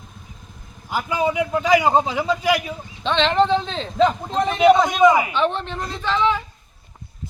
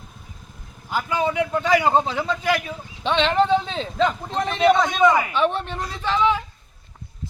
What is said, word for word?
આટલા ઓર્ડર પટાઈ નાખો પછી મત જાય તાર હેડો જલ્દી જા કુટવા લઈ લે પછી આવો મેલું ની ચાલે